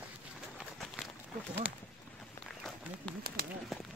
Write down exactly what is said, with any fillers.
ちょっと待って。